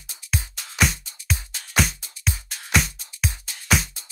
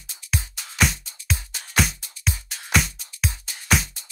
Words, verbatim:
(no speech)